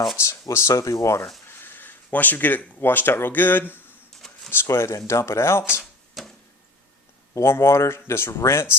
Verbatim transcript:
out with soapy water. Once you get it washed out real good, just go ahead and dump it out. Warm water, just rinse